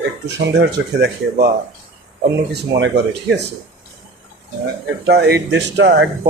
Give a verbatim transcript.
একটু সন্দেহের চোখে দেখে বা অন্য কিছু মনে করে, ঠিক আছে। এটা এই দেশটা এক